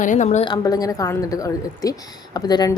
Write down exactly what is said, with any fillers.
അങ്ങനെ നമ്മൾ അമ്പലം ഇങ്ങനെ കാണുന്നുണ്ട് എത്തി. അപ്പോൾ ഇത് രണ്ട്